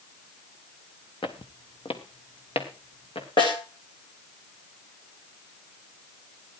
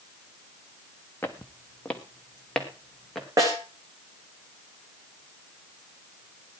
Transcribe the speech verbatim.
(no speech)